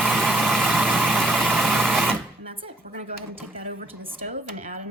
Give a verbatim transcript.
And that's it. We're gonna go ahead and take that over to the stove and add in